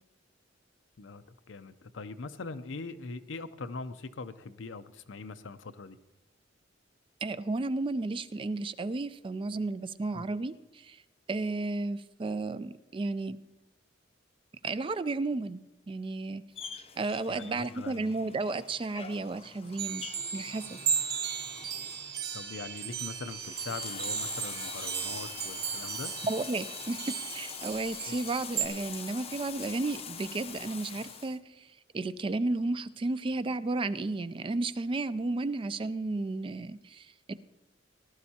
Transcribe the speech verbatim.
لا طب جامد. طيب مثلا ايه ايه إيه اكتر نوع موسيقى بتحبيه او بتسمعيه مثلا الفترة دي؟ آه، هو انا عموما ماليش في الانجليش قوي، فمعظم اللي بسمعه عربي. آه، ف يعني العربي عموما يعني. آه، اوقات يعني بقى على حسب مثلا، المود، اوقات شعبي، اوقات حزين، على حسب. طب يعني ليكي مثلا في الشعب اللي هو مثلا المهرجانات والكلام ده؟ اوقات اوقات في بعض الاغاني، انما في بعض الاغاني بجد انا مش عارفه الكلام اللي هم حاطينه فيها ده عباره عن ايه. يعني انا مش فاهماه عموما، عشان